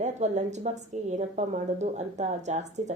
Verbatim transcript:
ಅಥವಾ ಲಂಚ್ ಬಾಕ್ಸ್ಗೆ ಏನಪ್ಪ ಮಾಡೋದು ಅಂತ ಜಾಸ್ತಿ